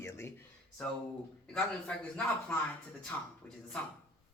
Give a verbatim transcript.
immediately. So the causative effect is not applying to the tongue, which is the tongue.